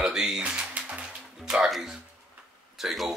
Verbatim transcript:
Out of these, the Takis take over.